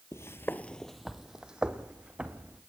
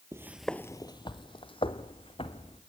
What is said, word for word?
(no speech)